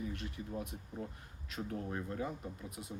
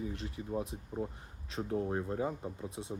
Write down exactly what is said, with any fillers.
Житі двадцять Про чудовий варіант, там процесор